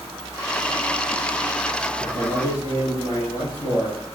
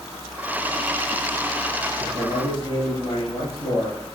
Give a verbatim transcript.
And I'm just going to do mine once more.